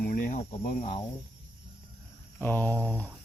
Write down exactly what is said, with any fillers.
มื้อนี้เฮาก็เบิ่งเอาอ๋อ